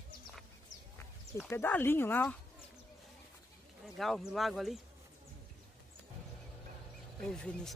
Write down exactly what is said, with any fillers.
Tem pedalinho lá, ó. Legal, o lago ali. Oi, Vinícius.